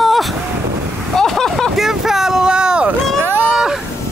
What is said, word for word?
Oh, oh, get paddle out.